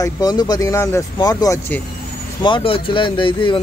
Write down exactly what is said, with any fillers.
இப்போ வந்து பார்த்தீங்கன்னா இந்த ஸ்மார்ட் வாட்ச் ஸ்மார்ட் வாட்சில் இந்த இது வந்து